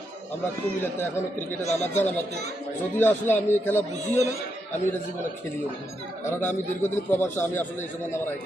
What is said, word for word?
আমরা কুমিল্লাতে এখনও ক্রিকেটের আমার জানাবাতে যদিও আসলে আমি এই খেলা বুঝিও না, আমি এটা জীবনে খেলিও না, কারণ আমি দীর্ঘদিন প্রবাসে, আমি আসলে এই সময় আমার